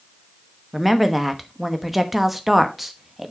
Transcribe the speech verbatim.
Remember that when the projectile starts, it